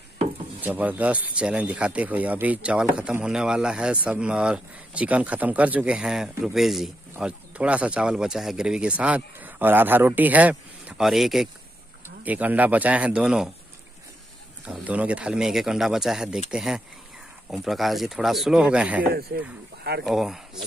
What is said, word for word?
जबरदस्त चैलेंज दिखाते हुए अभी चावल खत्म होने वाला है सब, और चिकन खत्म कर चुके हैं रुपेश जी, और थोड़ा सा चावल बचा है ग्रेवी के साथ, और आधा रोटी है, और एक एक एक अंडा बचाए हैं दोनों, और दोनों के थाली में एक एक अंडा बचा है। देखते हैं। ओम प्रकाश जी थोड़ा स्लो हो गए हैं। ओह